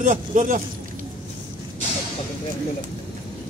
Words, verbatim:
Udah, udah, udah.